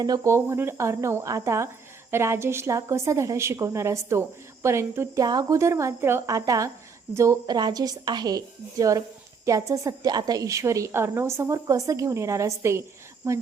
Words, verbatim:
नको म्हणून अर्णव आता राजेशला कसा धडा शिकवणार असतो. परंतु त्या अगोदर मात्र आता जो राजेश आहे जर त्याचं सत्य आता ईश्वरी अर्णवसमोर कसं घेऊन येणार असते.